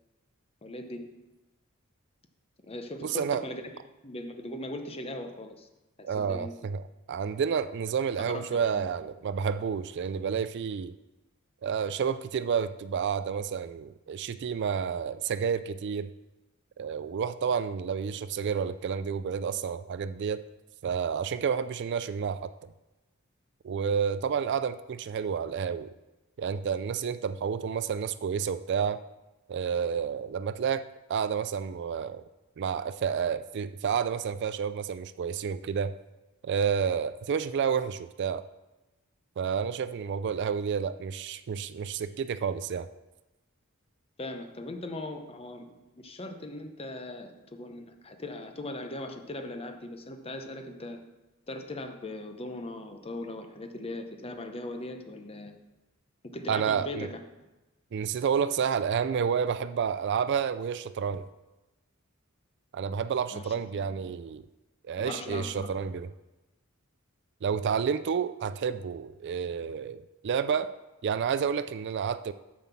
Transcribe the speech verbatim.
ولا ايه الدنيا؟ أنا شفت بص صورتك انا ما ما ما قلتش القهوه خالص. حسيت ده اه من عندنا نظام القهوة استغربت. شوية يعني ما بحبوش، لأن بلاقي فيه آه، شباب كتير بقى بتبقى قاعدة مثلا شتيمة، سجاير كتير. آه، والواحد طبعا لا بيشرب سجاير ولا الكلام دي، وبعيد أصلا عن الحاجات ديت، فعشان كده ما بحبش إن أنا أشمها حتى. وطبعا القعدة ما بتكونش حلوة على القهاوي. يعني أنت الناس اللي أنت محوطهم مثلا ناس كويسة وبتاع، آه، لما تلاقيك قاعدة مثلا مع في في في قاعدة مثلا فيها شباب مثلا مش كويسين وكده، آه، هتبقى شكلها وحش وبتاع. فأنا شايف إن موضوع القهاوي دي لأ، مش مش مش سكتي خالص يعني. فاهمك. طب انت ما هو هو مش شرط ان انت تكون هتلعب هتقعد على القهوه عشان تلعب الالعاب دي. بس انا كنت عايز اسالك، انت تعرف تلعب دومنه وطاوله والحاجات اللي هي بتتلعب على القهوه ديت، ولا ممكن تلعبها في أنا بيتك؟ ن- نسيت أقول لك صحيح على أهم هواية بحب ألعبها، وهي الشطرنج. أنا بحب ألعب اه شطرنج الشطرنج. يعني. ما عشق بعرفش إيه العب الشطرنج الشطرنج. ده؟ لو اتعلمته هتحبه. إيه، لعبة. يعني عايز أقول لك إن أنا قعدت